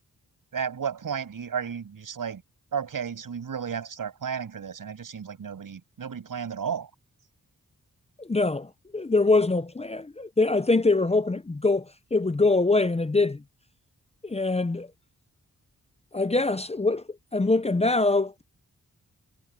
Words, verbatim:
At what point do you, are you just like, okay, so we really have to start planning for this? And it just seems like nobody nobody planned at all. No, there was no plan. They, I think they were hoping it would go it would go away, and it didn't. And I guess what I'm looking now,